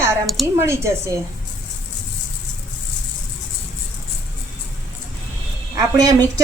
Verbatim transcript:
આરામથી મળી જશે। આપણે આ મિક્સર